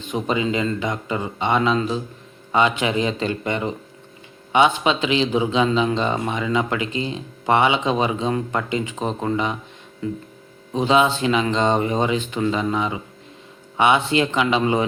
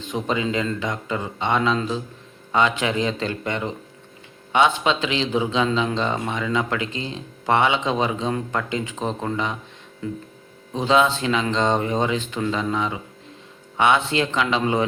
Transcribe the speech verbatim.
Superintendent doctor Anand ఆచార్య తెలిపారు. ఆసుపత్రి దుర్గంధంగా మారినప్పటికీ పాలక వర్గం పట్టించుకోకుండా ఉదాసీనంగా వ్యవహరిస్తుందన్నారు. ఆసియా ఖండంలో